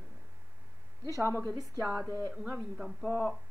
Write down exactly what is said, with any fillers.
diciamo che rischiate una vita un po'